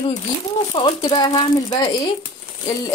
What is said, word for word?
يجيبه. فقلت بقى هعمل بقى ايه